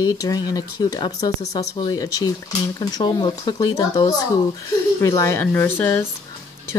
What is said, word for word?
during an acute episode successfully achieve pain control more quickly than those who rely on nurses.